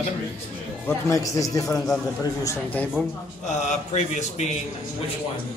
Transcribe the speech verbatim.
What makes this different than the previous turntable? Uh, previous being which one?